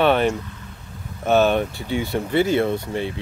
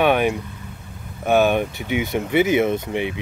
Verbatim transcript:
time uh, to do some videos maybe.